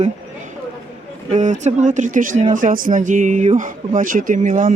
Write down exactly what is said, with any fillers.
Це було три тижні назад з надією побачити Мілану.